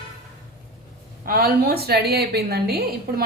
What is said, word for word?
Almost ready అయిపోయిందండి. ఇప్పుడు